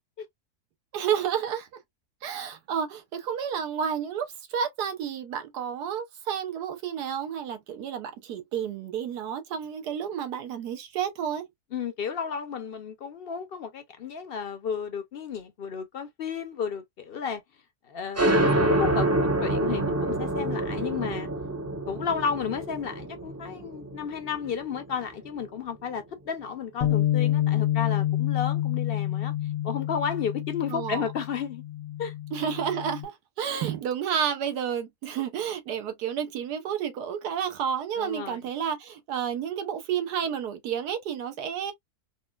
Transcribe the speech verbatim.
Ờ, thế không biết là ngoài những lúc stress ra thì bạn có xem cái bộ phim này không? Hay là, kiểu như là, bạn chỉ tìm đến nó trong những cái lúc mà bạn cảm thấy stress thôi? Ừm, kiểu, lâu lâu mình mình cũng muốn có một cái cảm giác là vừa được nghe nhạc, vừa được coi phim, vừa được, kiểu là, ờ, tất tật cốt truyện thì mình cũng sẽ xem lại, nhưng mà cũng lâu lâu mình mới xem lại, chắc cũng phải năm, hai năm gì đó mình mới coi lại, chứ mình cũng hông phải là thích đến nỗi mình coi thường xuyên á, tại thực ra là cũng lớn, cũng đi làm rồi á, cũng hông có quá nhiều cái chín mươi phút để mà Ồ. coi. Đúng ha, bây giờ để mà kiếm được chín mươi phút thì cũng khá là khó, nhưng mà Đúng mình cảm rồi. thấy là, ờ, những cái bộ phim hay mà nổi tiếng ấy thì nó sẽ